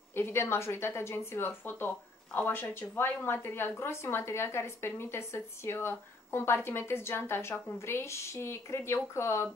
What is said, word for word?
Evident, majoritatea agențiilor foto au așa ceva. E un material gros, e un material care îți permite să-ți compartimentezi geanta așa cum vrei și cred eu că